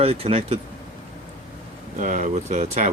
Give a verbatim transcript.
Connected uh, with a tab.